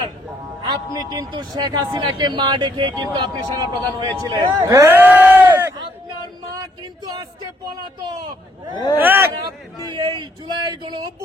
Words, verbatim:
আপনি কিন্তু শেখ হাসিনাকে মা ডেকে কিন্তু আপনি সেনাপ্রধান হয়েছিলেন। আপনার মা কিন্তু আজকে পলাতক। আপনি এই জুলাই গণ